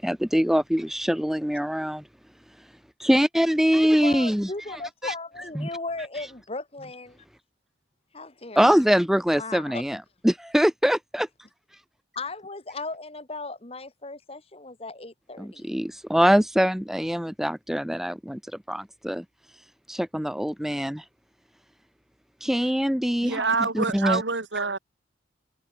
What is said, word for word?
Had the day off. He was shuttling me around. Candy! You told me you were in Brooklyn. How dare I was in Brooklyn at seven a.m. I was out and about. My first session was at eight thirty. Oh, jeez. Well, I was seven a.m. at the doctor, and then I went to the Bronx to check on the old man. Candy. Yeah, I was, I was uh,